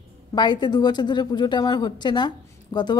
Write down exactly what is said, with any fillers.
বাড়িতে দু বছর ধরে পুজোটা আমার হচ্ছে না। গতবার